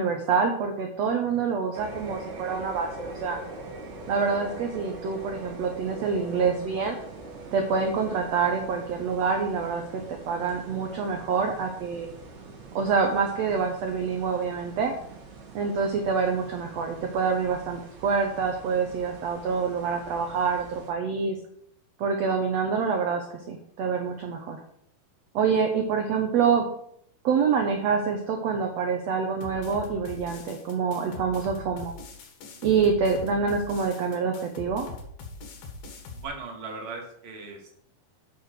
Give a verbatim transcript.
universal porque todo el mundo lo usa como si fuera una base. O sea, la verdad es que si tú, por ejemplo, tienes el inglés bien, te pueden contratar en cualquier lugar y la verdad es que te pagan mucho mejor a que, o sea, más que vas a ser bilingüe obviamente, entonces sí te va a ir mucho mejor y te puede abrir bastantes puertas, puedes ir hasta otro lugar a trabajar, otro país, porque dominándolo la verdad es que sí, te va a ir mucho mejor. Oye, y por ejemplo, ¿cómo manejas esto cuando aparece algo nuevo y brillante, como el famoso FOMO? ¿Y te dan ganas como de cambiar de objetivo? Bueno, la verdad es que es-